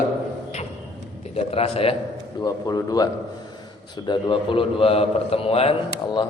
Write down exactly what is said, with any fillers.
Tidak terasa ya, dua puluh dua. Sudah dua puluh dua pertemuan. Allah